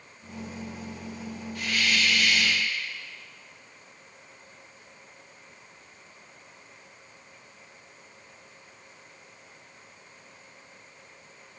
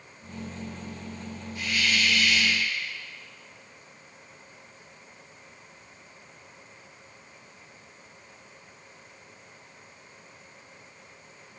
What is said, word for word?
(no speech)